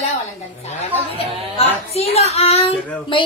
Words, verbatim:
Walang galit sa akin. Sino ang may